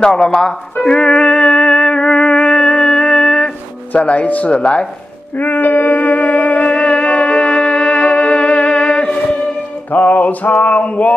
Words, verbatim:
到了吗？日日，再来一次，来日，高唱我。